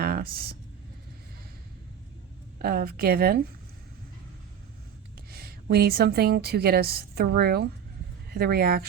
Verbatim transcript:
Ass of given. We need something to get us through the reaction.